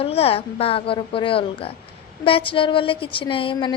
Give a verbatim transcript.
ଅଲଗା, ବାହାଘର ପରେ ଅଲଗା। ବ୍ୟାଚଲର ଗଲେ କିଛି ନାହିଁ, ମାନେ